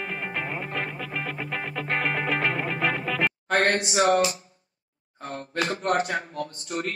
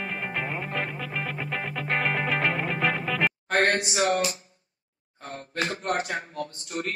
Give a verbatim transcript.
Hi guys, uh, uh, welcome to our channel Mohammed Story.